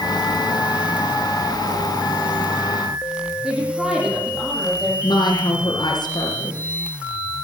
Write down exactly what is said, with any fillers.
They deprived it of the honor of their... My, how her eyes sparkled.